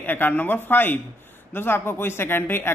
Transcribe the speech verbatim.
Account number five. दोस्तों आपको कोई सेकेंडरी